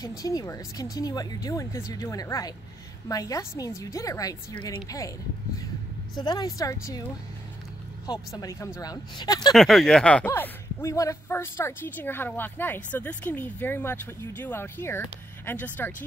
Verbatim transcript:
continuers. Continue what you're doing because you're doing it right. My yes means you did it right, so you're getting paid. So then I start to hope somebody comes around. Yeah. But we want to first start teaching her how to walk nice. So this can be very much what you do out here and just start teaching.